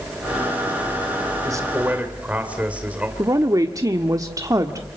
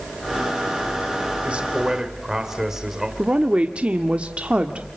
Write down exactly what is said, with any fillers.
This poetic process is over. The runaway team was tugged